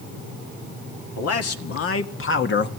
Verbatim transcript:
Bless my powder.